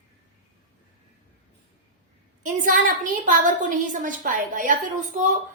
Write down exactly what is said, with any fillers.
इंसान अपनी ही पावर को नहीं समझ पाएगा या फिर उसको